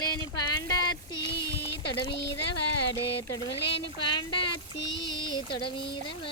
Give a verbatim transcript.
లేని పాండాచి తొడ మీద వాడే తొడవలేని పాండాచి తొడ మీద